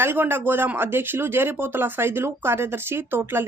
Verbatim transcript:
నల్గొండ గోదాం అధ్యక్షులు జేరిపోతుల సైదులు, కార్యదర్శి తోట్ల